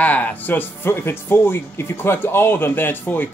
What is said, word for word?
Ah, so it's, if it's fully, if you collect all of them, then it's fully